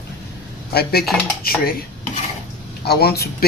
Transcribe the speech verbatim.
my baking tray. I want to bake